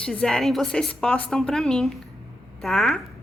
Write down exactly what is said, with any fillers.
fizerem, vocês postam pra mim, tá?